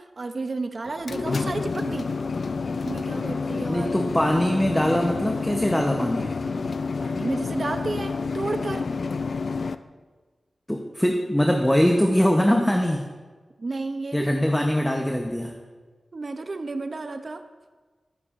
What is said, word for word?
और फिर जब निकाला तो देखा वो सारी चिपक गई। नहीं तो पानी में डाला मतलब कैसे डाला पानी में? पानी में जैसे डालती है तोड़कर। तो फिर मतलब बॉईल तो किया होगा ना पानी? नहीं, ये या ठंडे पानी में डाल के रख दिया? मैं तो ठंडे में डाला था।